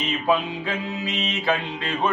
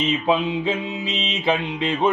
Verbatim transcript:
பங்கன் நீ கண்டுகொள்.